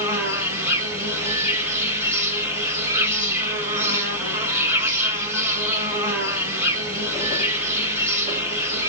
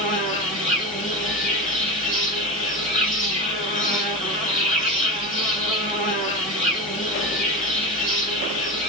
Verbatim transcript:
(no speech)